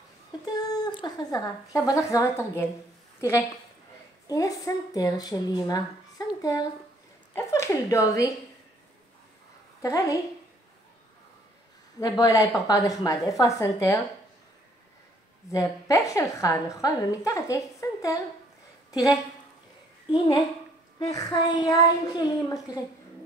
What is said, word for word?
וטוב בחזרה. עכשיו בוא נחזור לתרגל. תראה, הנה סנטר של אמא. סנטר. איפה של דובי? תראה לי. זה בוא אליי פרפר נחמד. איפה הסנטר? זה הפה שלך, נכון? ומתחת יש סנטר. תראה, הנה, לחיים של אמא, תראה.